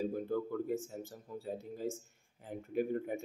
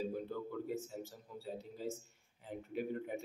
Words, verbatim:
I'm going to code guys Samsung home setting guys, and today video title